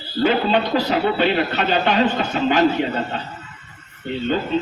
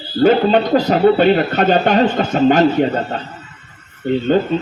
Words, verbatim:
लोकमत को सर्वोपरि रखा जाता है, उसका सम्मान किया जाता है। तो ये लोक